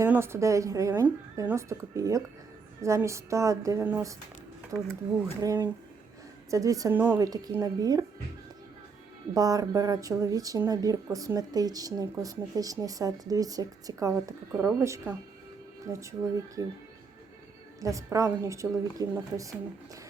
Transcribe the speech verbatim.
дев'яносто дев'ять гривень, дев'яносто копійок, замість ста дев'яноста двох гривень. Це, дивіться, новий такий набір. Барбара, чоловічий набір, косметичний, косметичний сет. Дивіться, як цікава така коробочка для чоловіків. Для справжніх чоловіків написано.